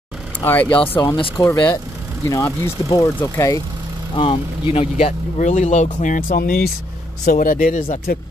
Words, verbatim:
Alright, y'all, so on this Corvette, you know, I've used the boards, okay? Um, you know, you got really low clearance on these. So what I did is I took